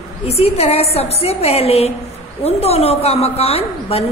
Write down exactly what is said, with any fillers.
इसी तरह सबसे पहले उन दोनों का मकान बन